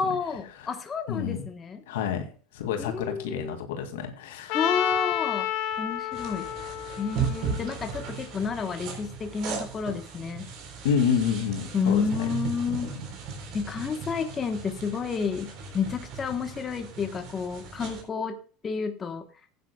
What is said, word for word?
ああ、あ、そうなんですうん。ね。はい。すごいへ桜綺麗なえ。とこですね。ああ、面白い。へえ、じゃ、なんかちょっと結構奈良は歴史的なところですね。うんうんうんうん。うーそうですね。ん。え、関西圏ってすごい、めちゃくちゃ面白いっていうか、こう、観光っていうと